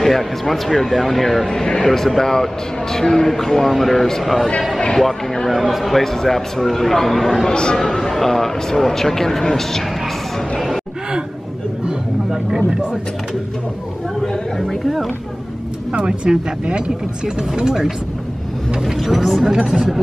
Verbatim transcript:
Yeah, because once we were down here, there was about two kilometers of walking around. This place is absolutely enormous. Uh, so we'll check in from the surface. Oh my goodness. There we go. Oh, it's not that bad. You can see the floors. Oops.